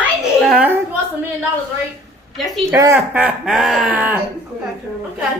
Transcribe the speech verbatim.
ninety. Uh, you want some million dollars, right? Yes, he did. Okay. Okay.